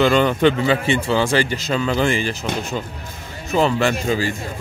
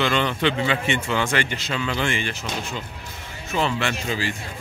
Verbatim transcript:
A többi meg kint van, az egyesen meg a négyes hatoson. És van bent rövid.